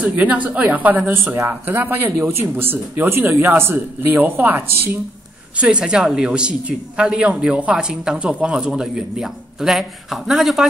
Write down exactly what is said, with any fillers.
是原料是二氧化碳跟水啊，可是他发现硫菌不是，硫菌的原料是硫化氢，所以才叫硫细菌。他利用硫化氢当做光合作用的原料，对不对？好，那他就发现。